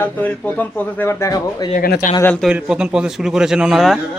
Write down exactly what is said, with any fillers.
তৈরির প্রথম প্রসেস এবার দেখাবো। এই যে এখানে চানা জাল তৈরির প্রথম প্রসেস শুরু করেছেন ওনারা।